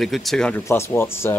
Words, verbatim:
A good two hundred plus watts uh,